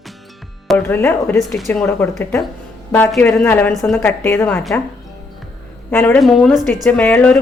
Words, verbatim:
ഷോൾഡറിൽ ഒരു സ്റ്റിച്ചും കൂടെ കൊടുത്തിട്ട് ബാക്കി വരുന്ന അലവൻസ് ഒന്ന് കട്ട് ചെയ്ത് മാറ്റാം. ഞാനിവിടെ മൂന്ന് സ്റ്റിച്ച് മേളിലൊരു